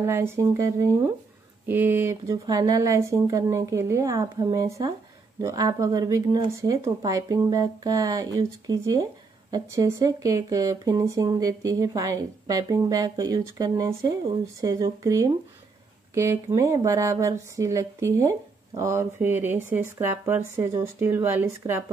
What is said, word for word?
Finalising कर रही हूँ। ये जो फाइनलाइजिंग करने के लिए आप हमेशा जो आप अगर बिगनर्स है तो पाइपिंग बैग का यूज कीजिए। अच्छे से केक फिनिशिंग देती है पाइपिंग बैग यूज करने से, उससे जो क्रीम केक में बराबर सी लगती है। और फिर ऐसे स्क्रैपर से, जो स्टील वाली स्क्रैपर